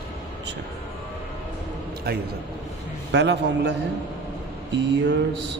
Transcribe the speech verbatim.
अच्छा आइए साहब, पहला फॉर्मूला है ईयर्स